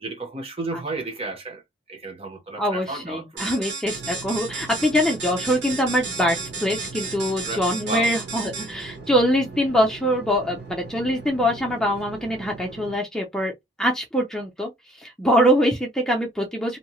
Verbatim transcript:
যদি কখনো সুযোগ হয় আচ্ছা। এদিকে আসার, এখানে ধর্মতলা আপনার পাওয়া অবশ্যই। যাওয়ার আমি চেষ্টা করব। আপনি জানেন যশোর কিন্তু আমার বার্থ প্লেস কিন্তু রাইট, ওয়াও! জন্মের হ চল্লিশ দিন বছর ব মানে চল্লিশ দিন বয়সে আমার বাবা-মা আমাকে নিয়ে ঢাকায় চলে আসছে। এরপর আজ পর্যন্ত বড় হইছি থেকে আমি প্রতি বছর